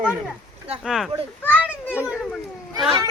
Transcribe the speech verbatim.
ஆ